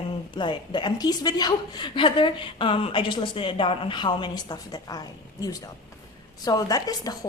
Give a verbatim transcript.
and like the empties video rather. um, I just listed it down on how many stuff that I used up. So that is the whole